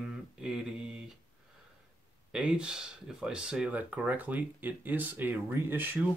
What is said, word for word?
eighty-eight, if I say that correctly. It is a reissue.